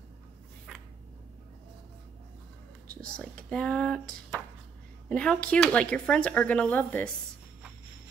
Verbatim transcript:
Just like that. And how cute, like your friends are gonna love this.